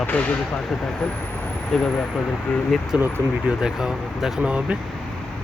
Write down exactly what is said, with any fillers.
আপনারা যদি পাশে থাকেন এভাবে আপনাদেরকে নিত্য নতুন ভিডিও দেখা দেখানো হবে।